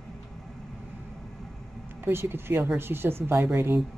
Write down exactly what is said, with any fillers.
I wish you could feel her. She's just vibrating.